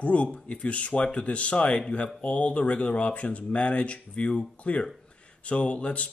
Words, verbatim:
group, if you swipe to this side, you have all the regular options: manage, view, clear. So let's